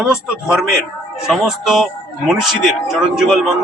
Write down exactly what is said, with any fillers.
সমস্ত ধর্মের সমস্ত মনীষীদের চরণ যুগল বন্দনা।